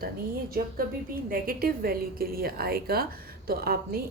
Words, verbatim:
नहीं है। जब कभी भी नेगेटिव वैल्यू के लिए आएगा तो आपने